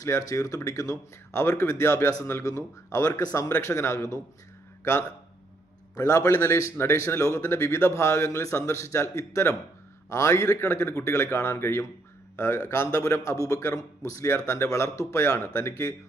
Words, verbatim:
മുസ്ലിയാർ ചേർത്ത് പിടിക്കുന്നു, അവർക്ക് വിദ്യാഭ്യാസം നൽകുന്നു, അവർക്ക് സംരക്ഷകനാകുന്നു. വെള്ളാപ്പള്ളി നടേശ് നടേശന് ലോകത്തിൻ്റെ വിവിധ ഭാഗങ്ങളിൽ സന്ദർശിച്ചാൽ ഇത്തരം ആയിരക്കണക്കിന് കുട്ടികളെ കാണാൻ കഴിയും. കാന്തപുരം അബൂബക്കർ മുസ്ലിയാർ തൻ്റെ വളർത്തുപ്പയാണ്, തനിക്ക്